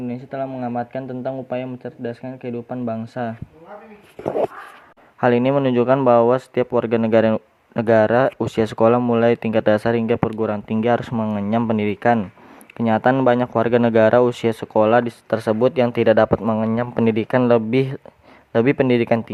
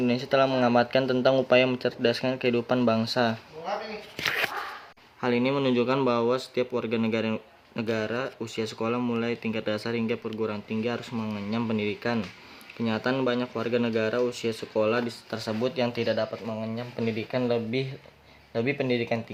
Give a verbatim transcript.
Indonesia telah mengamatkan tentang upaya mencerdaskan kehidupan bangsa. Hal ini menunjukkan bahwa setiap warga negara negara usia sekolah mulai tingkat dasar hingga perguruan tinggi harus mengenyam pendidikan. Kenyataan banyak warga negara usia sekolah tersebut yang tidak dapat mengenyam pendidikan lebih lebih pendidikan tinggi